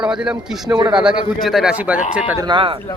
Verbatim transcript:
ভাবছিলাম কৃষ্ণ মনে রাধাকে খুঁজছে তাই রাশি বাজাচ্ছে, তাদের না